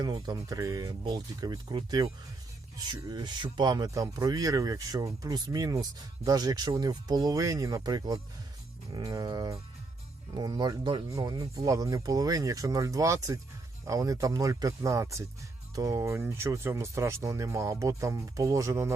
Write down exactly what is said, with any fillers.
Ну, там три болтика відкрутив, щупами там провірив, якщо плюс-мінус, навіть якщо вони в половині, наприклад, ну, ноль, ноль, ну ладно, не в половині, якщо нуль двадцять, а вони там нуль п'ятнадцять, то нічого в цьому страшного нема. Або там положено на